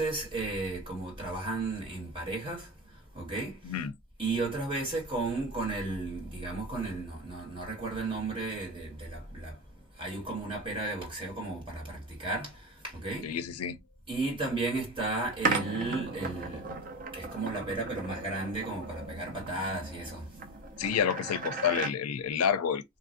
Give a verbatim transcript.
eh, como trabajan en parejas, ¿ok? Mm. Y otras veces con, con el, digamos, con el, no, no, no recuerdo el nombre de, de la, la, hay como una pera de boxeo como para practicar, ¿ok? Sí, sí, sí. Y también está el, el, que es como la pera pero más grande como para pegar patadas y eso. Sí, ya lo que es el costal, el, el, el largo, el